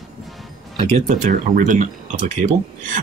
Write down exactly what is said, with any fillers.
I get that they're a ribbon of a cable,